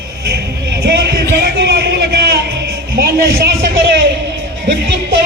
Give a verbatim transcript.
ಜ್ಯೋತಿ ಬೆಳಗುವ ಮೂಲಕ ಮಾನ್ಯ ಶಾಸಕರು ವ್ಯಕ್ತಿತ್ವ